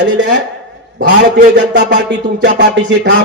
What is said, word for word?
Bharatiya Janata party तुमच्या पाठीशी ठाम